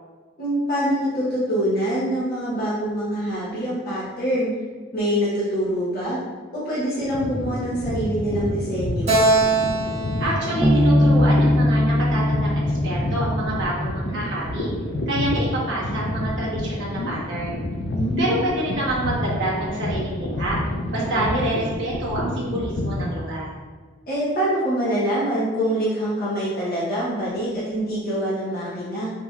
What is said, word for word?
Kung paano natututunan ng mga bagong mga hobby ang pattern? May nagtuturo ba? O pwede silang kumuha ng sarili nilang disenyo? Actually, tinuturuan ng mga nakatatandang eksperto ang mga bagong mga hobby, kaya naipapasa ang mga tradisyonal na pattern. Pero Hmm, pwede rin namang magdagdag ng sariling likha, basta nire-respeto ang simbolismo ng lugar. Eh, paano ko malalaman kung likhang kamay talaga ang banig at hindi gawa ng makina?